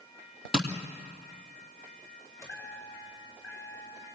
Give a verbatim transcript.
(no speech)